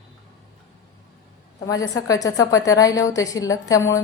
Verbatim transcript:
तर माझ्या सकाळच्या चपात्या राहिल्या होत्या शिल्लक, त्यामुळे